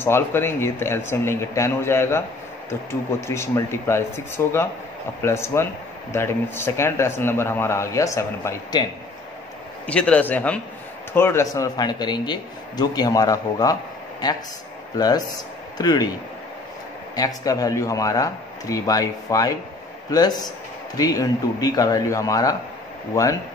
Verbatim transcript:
Solve करेंगे तो LCM लेंगे टेन हो जाएगा, तो टू को थ्री से मल्टीप्लाई सिक्स होगा और plus one, that means second rational number हमारा आ गया सेवन बाई टेन। इसी तरह से हम थर्ड रैशनल नंबर फाइंड करेंगे जो कि हमारा होगा x plus three D. X का वैल्यू हमारा three by five plus three into D का वैल्यू हमारा वन